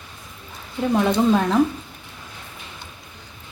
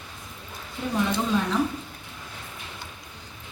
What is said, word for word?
ഇത്തിരി മുളകും വേണം.